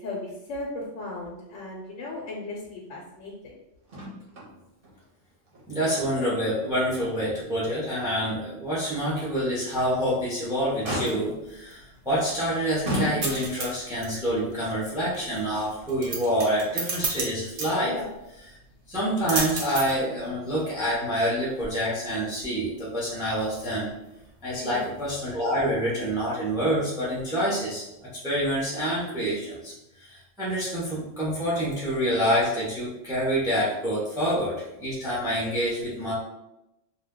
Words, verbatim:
to be so profound and, you know, endlessly fascinating. That's a wonderful, wonderful way to put it. And what's remarkable is how hobbies evolve with you. What started as a casual interest can slowly become a reflection of who you are at different stages of life. Sometimes I um, look at my early projects and see the person I was then. And it's like a personal diary written not in words but in choices, experiments, and creations. And it's comf- comforting to realize that you carry that growth forward each time I engage with my